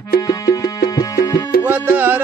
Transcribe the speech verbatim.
ودار